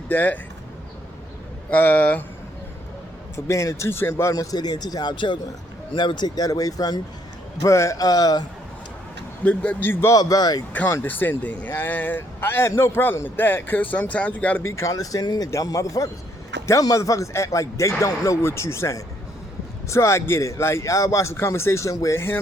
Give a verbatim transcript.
that uh, for being a teacher in Baltimore City and teaching our children. I'll never take that away from you. But uh, you've all very condescending. And I have no problem with that, because sometimes you got to be condescending to dumb motherfuckers. Dumb motherfuckers act like they don't know what you're saying. So I get it. Like, I watched a conversation with him